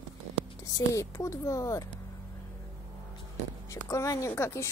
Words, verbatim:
To si podvor. Și acolo mai am какие